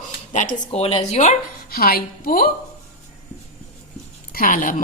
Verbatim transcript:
That is called as your hypothalamus.